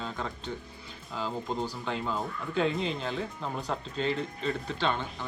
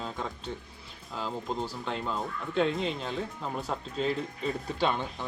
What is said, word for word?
Correct മുപ്പത് ദിവസം time ആവും. അത് കഴിഞ്ഞ് കഴിഞ്ഞാൽ നമ്മൾ സർട്ടിഫൈഡ് എടുത്തിട്ടാണ്